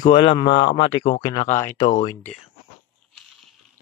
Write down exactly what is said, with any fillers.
Di ko alam mga kamati kung kinakain 'to o hindi.